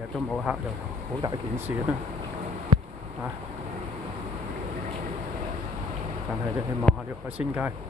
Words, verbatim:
都冇客就好大件事啦，啊！但係你望下呢個海鮮街。